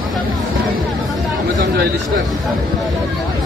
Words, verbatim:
Ahmet amca, hayırlı işler.